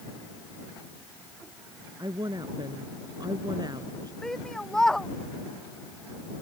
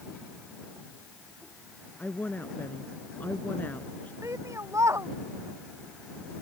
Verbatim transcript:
I won out, Ben. I won out. Leave me alone!